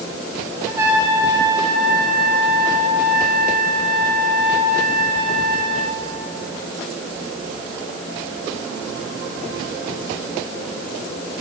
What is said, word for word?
(no speech)